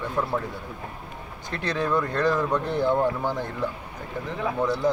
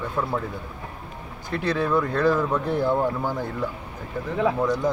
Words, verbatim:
Refer ಮಾಡಿದ್ದಾರೆ. C T Ravi ಅವರು ಹೇಳೋದ್ರ ಬಗ್ಗೆ ಯಾವ ಅನುಮಾನ ಇಲ್ಲ, ಯಾಕಂದರೆ ನಮ್ಮವರೆಲ್ಲ